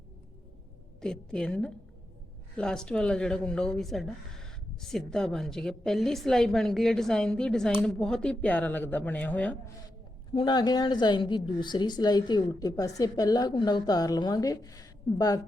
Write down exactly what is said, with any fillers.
ਤੇ ਤਿੰਨ। ਲਾਸਟ ਵਾਲਾ ਜਿਹੜਾ ਕੁੰਡਾ ਉਹ ਵੀ ਸਾਡਾ ਸਿੱਧਾ ਬਣ ਜਾਏਗਾ। ਪਹਿਲੀ ਸਿਲਾਈ ਬਣ ਗਈ ਹੈ ਡਿਜ਼ਾਈਨ ਦੀ। ਡਿਜ਼ਾਈਨ ਬਹੁਤ ਹੀ ਪਿਆਰਾ ਲੱਗਦਾ ਬਣਿਆ ਹੋਇਆ। ਹੁਣ ਆ ਗਿਆ ਡਿਜ਼ਾਈਨ ਦੀ ਦੂਸਰੀ ਸਿਲਾਈ ਤੇ ਉਲਟੇ ਪਾਸੇ। ਪਹਿਲਾ ਕੁੰਡਾ ਉਤਾਰ ਲਵਾਂਗੇ, ਬਾਕੀ